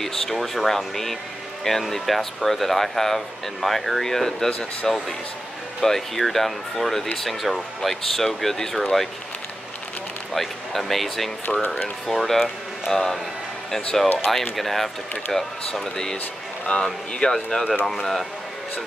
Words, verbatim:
Stores around me and the Bass Pro that I have in my area doesn't sell these, but here down in Florida these things are like so good. These are like like amazing for in Florida, um, and so I am gonna have to pick up some of these. Um, you guys know that I'm gonna, since